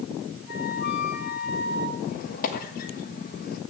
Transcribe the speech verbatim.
(no speech)